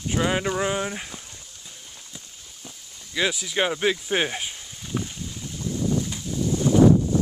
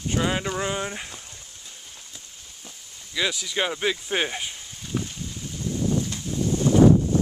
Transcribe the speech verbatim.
trying to run. I guess he's got a big fish.